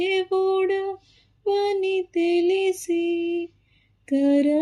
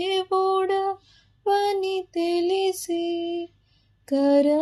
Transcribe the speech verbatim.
దేవుడవని తెలిసి కర